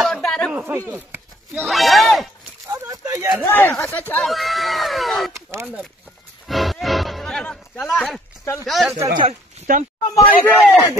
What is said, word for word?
जोरदार चल चल चल चल चल